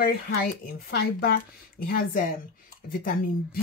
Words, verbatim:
very high in fiber. It has um, vitamin B.